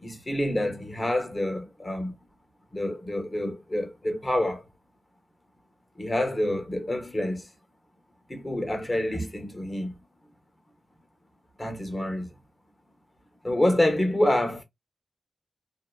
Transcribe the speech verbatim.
He's feeling that he has the um the the the, the, the power, he has the the influence, people will actually listen to him. That is one reason. So most time people are